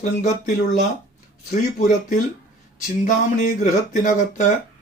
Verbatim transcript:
ശൃംഗത്തിലുള്ള ശ്രീപുരത്തിൽ Chintamani ഗൃഹത്തിനകത്ത്